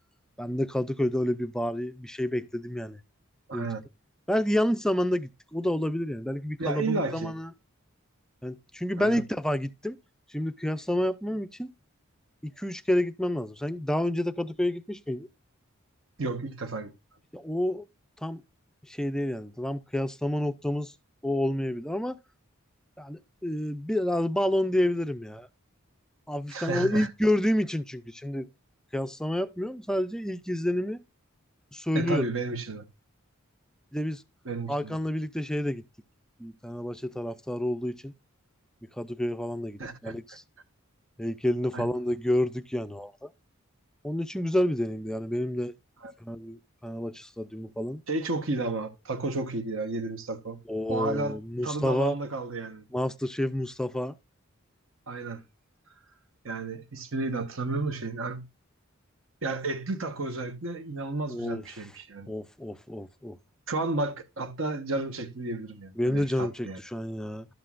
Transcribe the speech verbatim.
Ben de Kadıköy'de öyle bir bari bir şey bekledim yani. Aynen. Belki yanlış zamanda gittik. O da olabilir yani. Belki bir kalabalık zamanı. Yani çünkü ben Aynen. ilk defa gittim. Şimdi kıyaslama yapmam için iki üç kere gitmem lazım. Sen daha önce de Kadıköy'e gitmiş miydin? Yok, ilk defa gittim. Ya o tam şey değil yani. Tam kıyaslama noktamız o olmayabilir ama yani e, biraz balon diyebilirim ya. Hafiften o ilk gördüğüm için çünkü şimdi kıyaslama yapmıyorum. Sadece ilk izlenimi söylüyorum. E, tabii benim için de. Bir de biz benim Hakan'la birlikte şeye de gittik. Fenerbahçe taraftarı olduğu için bir Kadıköy'e falan da gittik. Alex heykelini falan da gördük yani orada. Onun için güzel bir deneyimdi yani benim de Fenerbahçe stadyumu falan. Şey çok iyiydi ama. Taco çok iyiydi ya. Yediğimiz taco. Oo, o hala Mustafa kaldı yani. Masterchef Mustafa. Aynen. Yani ismini de hatırlamıyorum da şeyin. Yani, yani etli taco özellikle inanılmaz of, güzel bir şeymiş yani. Of of of of. Şu an bak hatta canım çekti diyebilirim yani. Benim de canım çekti yani. Şu an ya.